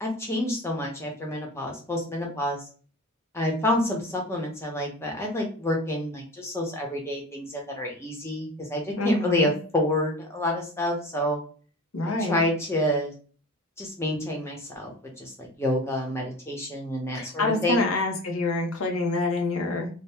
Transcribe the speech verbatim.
I've changed so much after menopause, postmenopause. I found some supplements I like, but I like working like just those everyday things in that are easy because I just can't really Mhm. afford a lot of stuff. So I Right. try to just maintain myself with just like yoga, meditation, and that sort I of was gonna thing. ask if you were including that in your